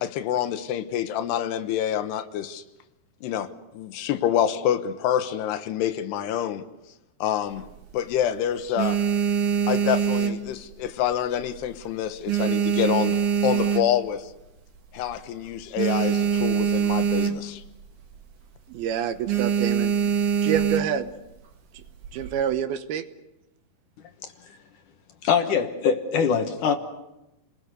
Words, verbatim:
I think we're on the same page. I'm not an M B A. I'm not this, you know, super well-spoken person, and I can make it my own. Um, but yeah, there's, uh, I definitely, this, if I learned anything from this, it's I need to get on, on the ball with how I can use A I as a tool within my business. Yeah, good stuff, Damon. Jim, go ahead. Jim Farrow, you ever speak? Uh, yeah. Hey, Lance. Uh,